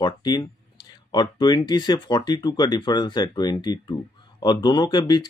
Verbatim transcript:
fourteen और twenty से forty two का डिफरेंस है ट्वेंटी टू और दोनों के बीच